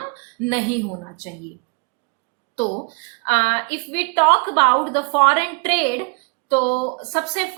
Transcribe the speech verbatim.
नहीं होना चाहिए। तो if we talk about the foreign trade, तो सबसे